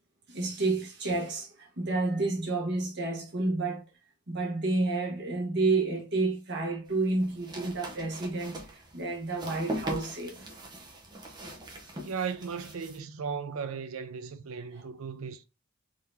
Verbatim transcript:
stick chats. That this job is stressful, but but they had they take pride too in keeping the president and the White House safe. Yeah, it must take strong courage and discipline to do this